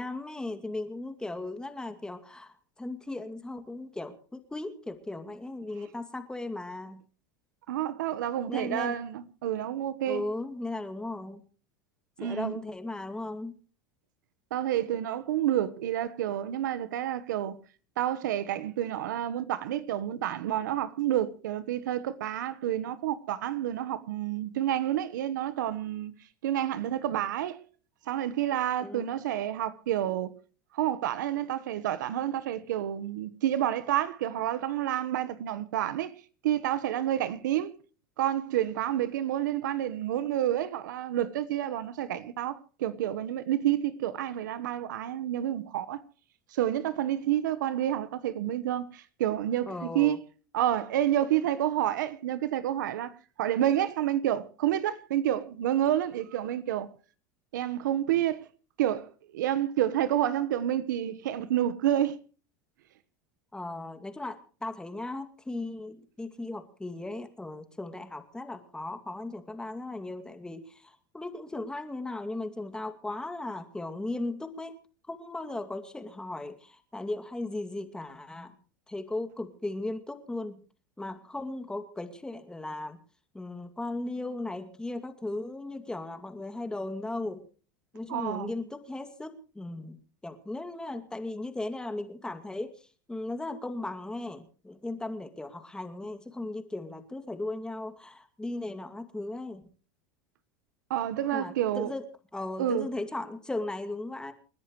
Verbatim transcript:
Nam ấy thì mình cũng, kiểu, rất là, kiểu, thân thiện, xong cũng, kiểu, quý quý, kiểu, kiểu vậy ấy, vì người ta xa quê mà. Ờ, tao tao cũng thấy Nên nên là nó ừ, nó cũng OK. ừ, nên là đúng rồi. Thì ở đâu cũng Ừm, thế mà, đúng không? tao thấy tụi nó cũng được, ý là kiểu nhưng mà cái là kiểu tao sẽ cạnh tụi nó là môn toán đi, kiểu môn toán bọn nó học không được, kiểu vì thời cấp ba tụi nó không học toán, tụi nó học chuyên ngành luôn ấy, ý là nó chọn chuyên ngành hẳn từ thời cấp ba ấy, xong đến khi là tụi nó Ừ. sẽ học kiểu không học toán ấy, nên tao sẽ giỏi toán hơn, tao sẽ kiểu chỉ cho bọn ấy toán, kiểu hoặc là trong làm bài tập nhóm toán ấy thì tao sẽ là người gánh team, còn chuyển qua mấy cái môn liên quan đến ngôn ngữ ấy hoặc là luật cái gì là bọn nó sẽ gánh cho tao, kiểu kiểu vậy. Nhưng mà đi thi thì kiểu ai phải làm bài của ai, nhiều cái cũng khó ấy. Sợ nhất là phần đi thi thôi, còn đi học tao thấy cũng bình thường, kiểu nhiều Ờ. khi ờ ê, nhiều khi thầy cô hỏi ấy, nhiều khi thầy cô hỏi là hỏi để mình ấy, xong mình kiểu không biết á, mình kiểu ngơ ngơ lắm, ý kiểu mình kiểu em không biết, kiểu em kiểu thầy cô hỏi xong kiểu mình chỉ hẹ một nụ cười. Ờ, nói chung là tao thấy nhá, thi đi thi học kỳ ấy ở trường đại học rất là khó, khó hơn trường cấp ba rất là nhiều, tại vì không biết những trường khác như thế nào nhưng mà trường tao quá là kiểu nghiêm túc ấy, không bao giờ có chuyện hỏi tài liệu hay gì gì cả. Thầy cô cực kỳ nghiêm túc luôn, mà không có cái chuyện là um, quan liêu này kia các thứ như kiểu là mọi người hay đồn đâu. Nói chung là Ờ. nghiêm túc hết sức. Ừ. Kiểu nên nên là tại vì như thế nên là mình cũng cảm thấy ừ, nó rất là công bằng ấy, yên tâm để kiểu học hành ấy, chứ không như kiểu là cứ phải đua nhau đi này nọ các thứ ấy. Ờ, tức là Mà tự kiểu dưng ờ, tự dưng ừ thấy chọn trường này đúng vậy.